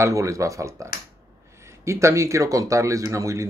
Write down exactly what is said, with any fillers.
algo les va a faltar. Y también quiero contarles de una muy linda